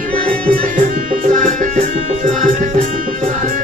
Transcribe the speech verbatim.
(no speech)